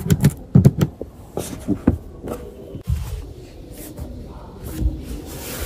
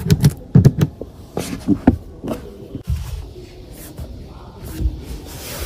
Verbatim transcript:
(no speech)